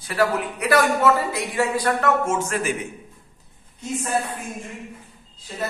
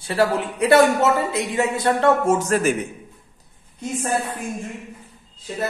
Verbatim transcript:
সেটা বলি, এটাও ইম্পর্টেন্ট, এই ডিরাইভেশনটাও কোর্সে দেবে। কি সেলফ ইনজুরি সেটা